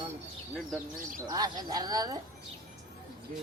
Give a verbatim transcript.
Ini dan ini. Ah, sebentar.